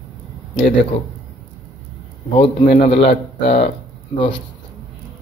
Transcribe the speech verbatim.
ये देखो बहुत मेहनत लगता दोस्त।